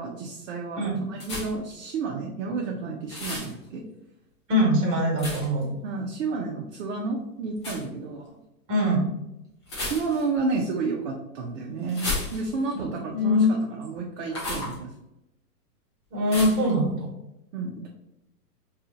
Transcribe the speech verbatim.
実際は隣の島根、山口の隣って島根って、うん、島根だと思う。うん、島根の津和野に行ったんだけど、うん、津和野がねすごい良かったんだよね。でその後だから楽しかったから、うん、もう一回行ってみます。ああ、そうなんだ。うん。